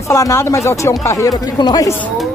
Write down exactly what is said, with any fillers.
Não vou falar nada, mas é o Tião Carreiro aqui com nós.